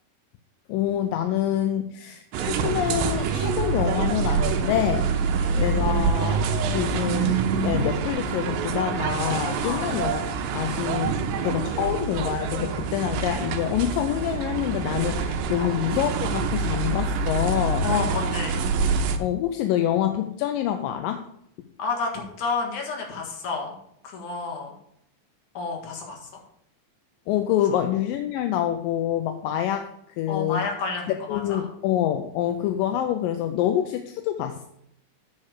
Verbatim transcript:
어 나는 최근에 한국 영화는 아닌데 내가 요즘 네, 넷플릭스에서 보다가 옛날 영화 아직 내가 처음 본 거야. 근데 그때는 아직 이제 엄청 흥행을 했는데 나는 너무 무서울 것 같아서 안 봤어. 어, 뭔데? 어, 혹시 너 영화 독전이라고 알아? 아, 나 독전 예전에 봤어. 그거, 어, 봤어, 봤어. 어, 그 막 유준열 나오고 막 마약 어, 그 마약 관련된 거 제품 맞아. 어, 어 그거 하고 그래서 너 혹시 투도 봤어?